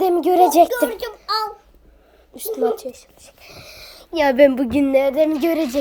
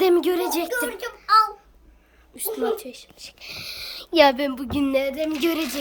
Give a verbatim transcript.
Demin görecektim. Gördüm, al. Üstüme atıyor şimdi. Ya ben bugün nerede mi görecektim?